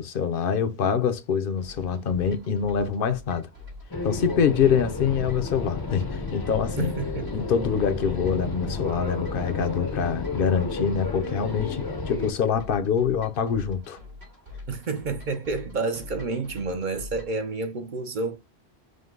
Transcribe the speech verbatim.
do celular, eu pago as coisas no celular também e não levo mais nada. Então, se pedirem assim, é o meu celular. Então, assim, em todo lugar que eu vou, eu levo meu celular, levo o carregador para garantir, né? Porque realmente, tipo, o celular apagou, eu apago junto. Basicamente, mano, essa é a minha conclusão.